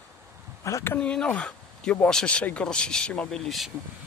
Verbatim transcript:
Ma la canina, Dio boh, se sei grossissima, bellissima.